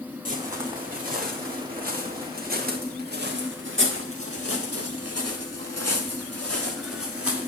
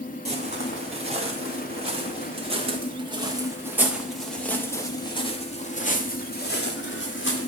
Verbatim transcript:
(no speech)